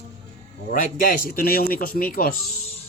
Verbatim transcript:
Alright guys, ito na yung mikos-mikos.